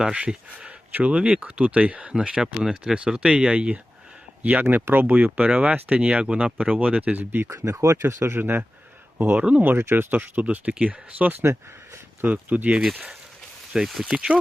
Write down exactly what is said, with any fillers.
старший чоловік. Тут нащеплених три сорти, я її як не пробую перевести, ніяк вона переводитись в бік не хоче, все жене вгору. Ну, може через те, що тут ось такі сосни, тут, тут є від цей потічок.